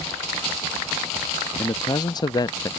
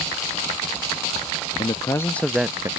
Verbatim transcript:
In the presence of that